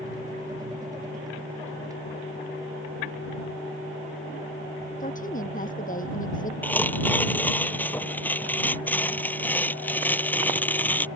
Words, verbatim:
D'Artagnan passed the day in exhibit.